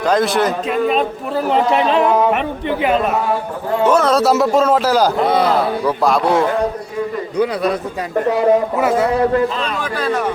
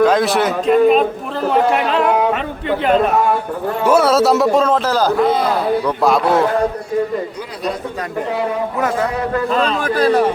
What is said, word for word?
काय विषय? पुरण वाटायला फार उपयोगी आला. दोन हजार तांब्या पुरण वाटायला. बाबू दोन हजाराचा तांब्या कुणाचा?